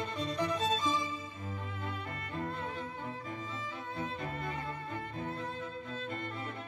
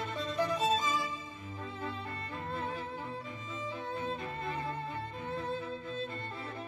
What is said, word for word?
(no speech)